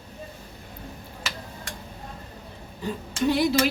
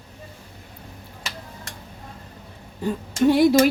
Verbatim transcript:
এই দই